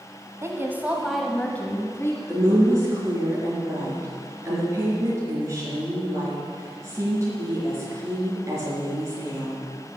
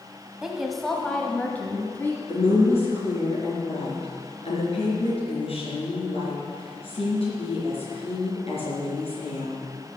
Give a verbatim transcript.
Think of sulfide of mercury. The moon was clear and bright, and the pavement in the shining light seemed to be as clean as a lady's hair.